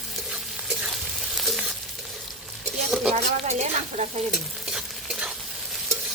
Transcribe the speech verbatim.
পেঁয়াজ ভাজা ভাজা এলে মাংসটা ছেড়ে দিই।